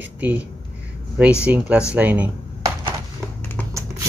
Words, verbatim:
fifty racing clutch lining.